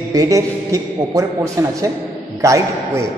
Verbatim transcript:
বেডের ঠিক ওপরে পোর্শন আছে গাইড ওয়ে।